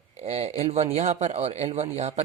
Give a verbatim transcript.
L one यहाँ पर और एल वन यहाँ पर